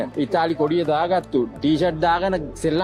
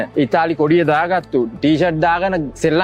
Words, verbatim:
ඉතාලි කොඩිය දාගත්තු T-shirt දාගෙන සෙල්ලම්